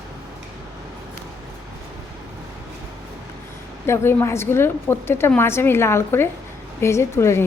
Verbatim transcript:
দেখো এই মাছগুলো প্রত্যেকটা মাছ আমি লাল করে ভেজে তুলে নিই।